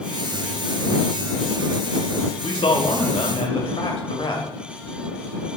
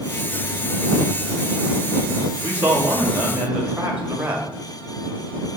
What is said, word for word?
We saw one of them in the track of the rat.